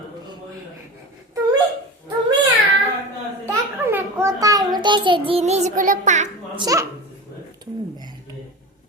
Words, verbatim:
তুমি তুমি দেখো না কোথায় উঠেছে জিনিসগুলো পাচ্ছে।